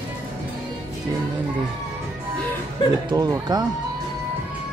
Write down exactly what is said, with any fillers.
Tienen de, de todo acá.